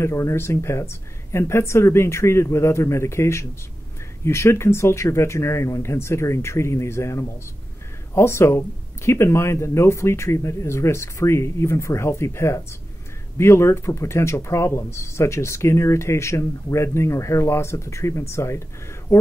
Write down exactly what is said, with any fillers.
or nursing pets, and pets that are being treated with other medications. You should consult your veterinarian when considering treating these animals. Also, keep in mind that no flea treatment is risk-free, even for healthy pets. Be alert for potential problems, such as skin irritation, reddening, or hair loss at the treatment site, or